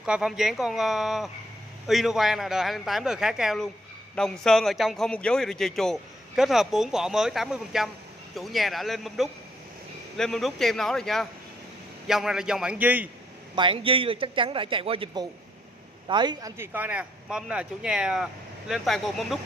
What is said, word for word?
Coi phong dáng con uh, Innova nè, đời hai không tám đời khá cao luôn. Đồng sơn ở trong không một dấu hiệu bị trầy trùa. Kết hợp bốn vỏ mới tám mươi phần trăm. Chủ nhà đã lên mâm đúc. Lên mâm đúc cho em nó rồi nha. Dòng này là dòng bản Di. Bản Di là chắc chắn đã chạy qua dịch vụ. Đấy, anh chị coi nè, mâm nè, chủ nhà lên toàn bộ mâm đúc.